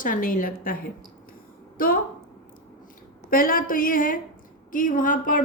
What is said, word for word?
अच्छा नहीं लगता है। तो पहला तो ये है कि वहाँ पर